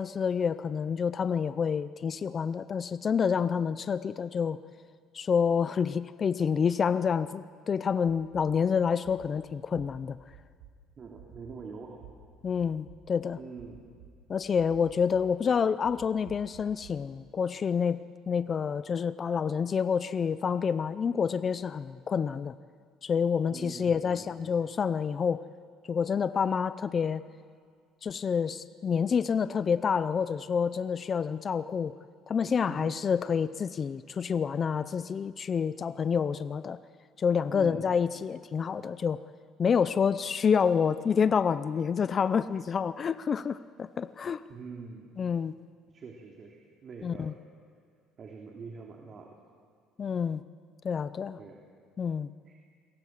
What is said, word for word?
四个月可能就他们也会挺喜欢的，但是真的让他们彻底的就说离背井离乡这样子，对他们老年人来说可能挺困难的。嗯，没那么友好。嗯，对的。嗯而且我觉得，我不知道澳洲那边申请过去那那个就是把老人接过去方便吗？英国这边是很困难的，所以我们其实也在想，就算了以后，如果真的爸妈特别就是年纪真的特别大了，或者说真的需要人照顾，他们现在还是可以自己出去玩啊，自己去找朋友什么的，就两个人在一起也挺好的，就没有说需要我一天到晚黏着他们，你知道吗？嗯嗯，确实确实，那个嗯还是影响蛮大的。嗯，对啊对啊，对，嗯。